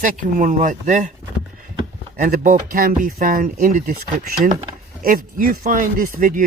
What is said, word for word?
second one right there, and the bulb can be found in the description. If you find this video